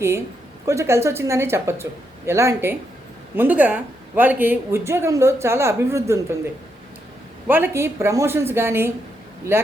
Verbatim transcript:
కొంచెం కలిసి వచ్చిందని చెప్పచ్చు. ఎలా అంటే ముందుగా వాళ్ళకి ఉద్యోగంలో చాలా అభివృద్ధి ఉంటుంది. వాళ్ళకి ప్రమోషన్స్ కానీ